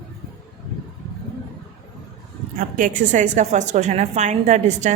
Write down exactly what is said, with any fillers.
आपके एक्सरसाइज का first question है, फाइंड द डिस्टेंस